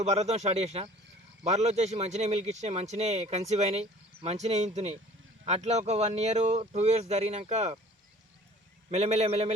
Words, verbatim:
బర్రెతో start చేసిన. బర్రెలు వచ్చేసి మంచినే మిల్క్ ఇచ్చినాయి, మంచినే కన్సీవ్ అయినాయి, మంచినే ఇంతున్నాయి. అట్లా ఒక వన్ ఇయర్ టూ ఇయర్స్ జరిగినాక మెల్లమెల్ల మెల్లమెల్ల